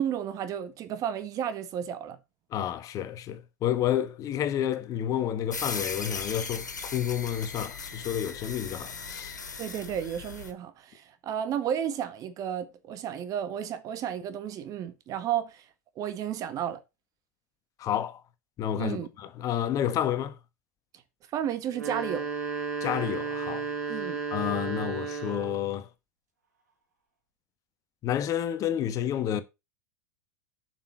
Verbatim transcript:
种的话，就这个范围一下就缩小了。啊，是是，我我一开始你问我那个范围，我想要说空中吗？算了，就说的有生命就好。对对对，有生命就好。啊、那我也想一个，我想一个，我想我想一个东西，嗯，然后我已经想到了。好，那我开始问嗯，了。呃，那有范围吗？范围就是家里有。家里有。好，嗯，呃，那我说男生跟女生用的